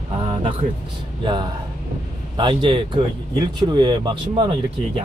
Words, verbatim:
아, 나 그, 야, 나 이제 그 일 킬로미터에 막 십만 원 이렇게 얘기